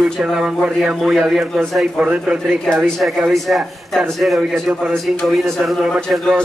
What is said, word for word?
Lucha en la vanguardia, muy abierto el seis, por dentro el tres que avisa, que avisa. Tercera ubicación para el cinco, viene cerrando la marcha el dos.